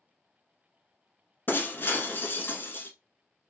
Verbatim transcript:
(no speech)